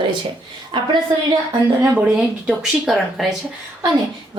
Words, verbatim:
કરે છે, આપણા શરીરના અંદરના બોડીને ડિટોક્સિકરણ કરે છે અને